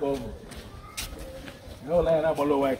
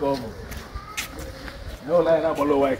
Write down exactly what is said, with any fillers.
Como. Yo la era por lo guay.